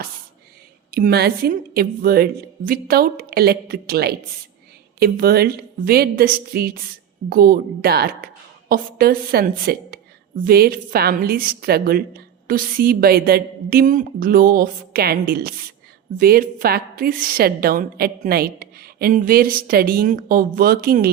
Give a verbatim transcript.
Imagine a world without electric lights, a world where the streets go dark after sunset, where families struggle to see by the dim glow of candles, where factories shut down at night, and where studying or working